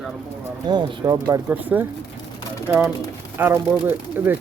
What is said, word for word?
হ্যাঁ সব বাইর করছে, এখন আরম্ভ হবে।